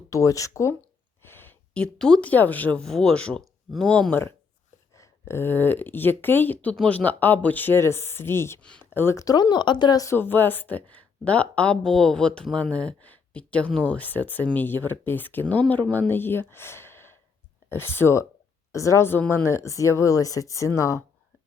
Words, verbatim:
точку. І тут я вже ввожу номер, е, який тут можна або через свій електронну адресу ввести, да, або от в мене підтягнулося, це мій європейський номер у мене є. Все, зразу в мене з'явилася ціна